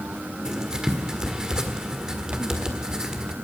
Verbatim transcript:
(no speech)